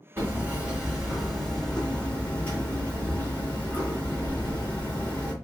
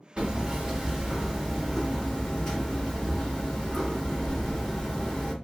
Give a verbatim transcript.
(no speech)